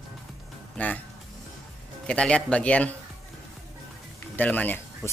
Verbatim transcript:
Nah, kita lihat bagian dalamannya.